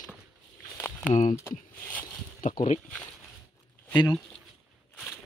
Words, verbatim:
uh, takuri. Ayun o.